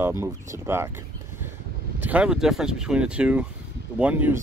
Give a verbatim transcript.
uh, moved to the back. It's kind of a difference between the two. The one used